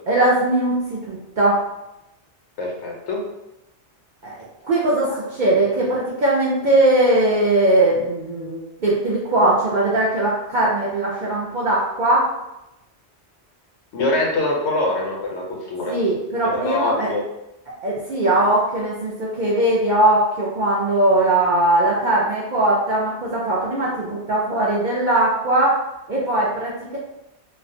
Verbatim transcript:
E la sminuzzi tutta. Perfetto. Eh, qui cosa succede? Che praticamente mh, devi, devi cuocerla, vedrai che la carne rilascerà un po' d'acqua. Mi oriento dal colore, no? Per la cottura. Sì, però Vedo prima, eh, occhio. eh, sì, a occhio, nel senso che vedi a occhio quando la, la carne è cotta, ma cosa fa? Prima ti butta fuori dell'acqua e poi praticamente